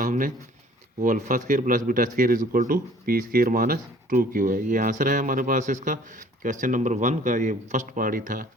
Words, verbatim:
हमने वो alpha square plus beta square is equal to P square minus two Q है। ये answer है हमारे पास इसका क्वेश्चन नंबर वन का, ये फर्स्ट पार्ट ही था।